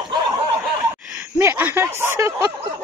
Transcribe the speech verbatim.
May aso.